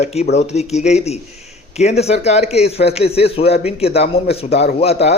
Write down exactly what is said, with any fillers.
की बढ़ोतरी की गई थी। केंद्र सरकार के इस फैसले से सोयाबीन के दामों में सुधार हुआ था।